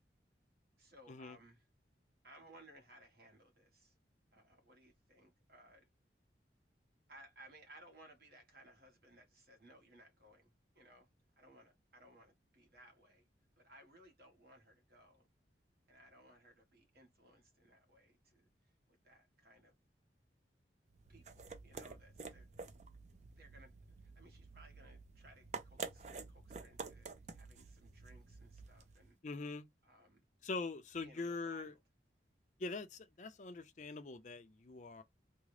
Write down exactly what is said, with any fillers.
So, Mhm. um, I'm wondering how to handle this. Uh, what do you think? Uh, I I mean, I don't wanna be that kinda husband that just says, "No, you're not going," you know? I don't wanna I don't wanna be that way, but I really don't want her to go, and I don't want her to be influenced in that way to with that kind of people, you know, that's they're they're gonna I mean, she's probably gonna try to coax coax her into having some drinks and stuff and, Mhm. um, So so being a little you're wild. yeah, that's that's understandable that you are